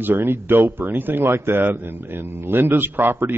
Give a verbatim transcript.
or any dope or anything like that, and, and Linda's property